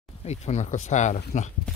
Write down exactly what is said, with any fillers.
Itt vannak a szárak, na.